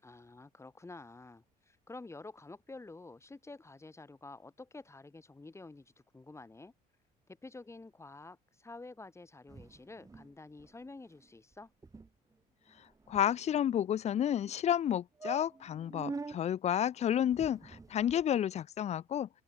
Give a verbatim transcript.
아, 그렇구나. 그럼 여러 과목별로 실제 과제 자료가 어떻게 다르게 정리되어 있는지도 궁금하네. 대표적인 과학, 사회 과제 자료 예시를 간단히 설명해 줄 수 있어? 과학 실험 보고서는 실험 목적, 방법, 결과, 결론 등 단계별로 작성하고